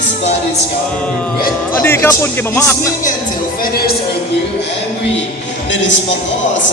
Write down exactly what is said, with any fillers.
Adi ka pun kay mamaak na.